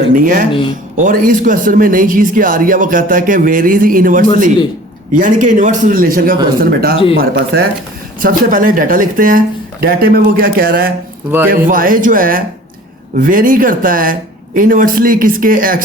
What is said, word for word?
करनी है। और इस क्वेश्चन में नई चीज क्या आ रही है, वो कहता है कि वेरीज इनवर्सली, यानी कि इनवर्स रिलेशन का क्वेश्चन बेटा हमारे पास है। सबसे पहले डाटा लिखते हैं। डाटे में वो क्या कह रहा है कि वाई जो है वेरी करता है इनवर्सली किसके, एक्स